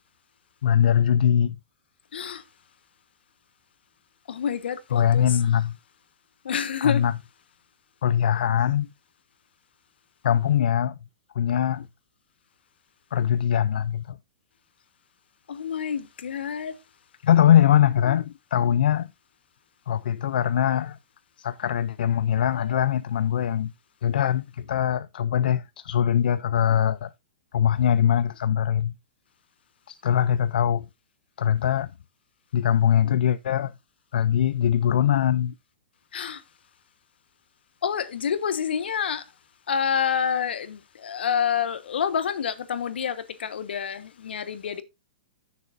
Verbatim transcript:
Bandar judi. Oh my god, bayangin anak anak kuliahan kampungnya punya perjudian lah gitu. Oh my god. Kita tahu dari mana? Kita tahunya waktu itu karena sakarnya dia menghilang adalah nih teman gue yang yaudah kita coba deh susulin dia ke rumahnya di mana kita samperin. Setelah kita tahu ternyata di kampungnya itu dia lagi jadi buronan. Oh, jadi posisinya uh, uh, lo bahkan nggak ketemu dia ketika udah nyari dia di